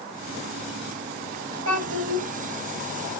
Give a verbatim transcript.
Daddy.